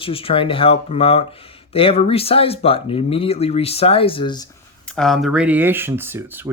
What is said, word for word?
is trying to help them out. They have a resize button. It immediately resizes um, the radiation suits,